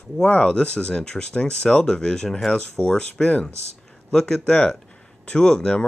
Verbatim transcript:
Wow, this is interesting. Cell division has four spins. Look at that. Two of them